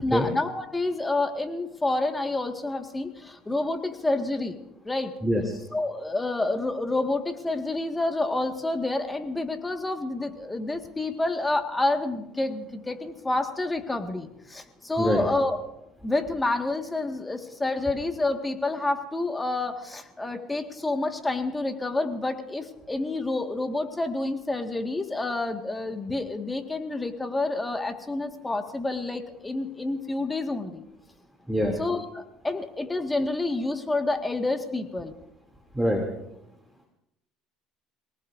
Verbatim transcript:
Na- Okay. Nowadays, uh, in foreign, I also have seen robotic surgery, right? Yes. So, uh, ro- robotic surgeries are also there, and be- because of th- this, people uh, are get- getting faster recovery. So, Right. uh, with manual sur- surgeries, uh, people have to uh, uh, take so much time to recover. But if any ro- robots are doing surgeries, uh, uh, they they can recover uh, as soon as possible, like in in few days only. Yeah. So, and it is generally used for the elders people. Right.